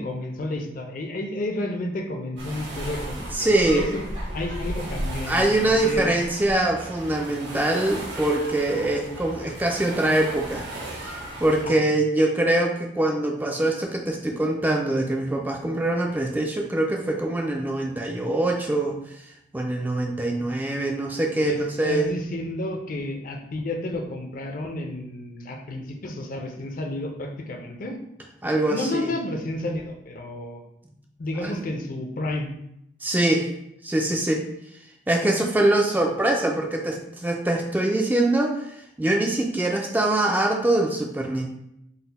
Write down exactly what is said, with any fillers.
comenzó la historia. Ahí, ahí, ahí realmente comenzó mi historia con... Sí. Hay algo cambió. Hay una diferencia fundamental porque es, como, es casi otra época. Porque yo creo que cuando pasó esto que te estoy contando, de que mis papás compraron el PlayStation, creo que fue como en el noventa y ocho o en el noventa y nueve, no sé qué, no Estás sé. diciendo que a ti ya te lo compraron en a principios, o sea, recién salido prácticamente. Algo No tanto así. recién salido, pero digamos que en su prime. Sí, sí, sí, sí. Es que eso fue la sorpresa, porque te, te- te estoy diciendo, yo ni siquiera estaba harto del Super Nintendo.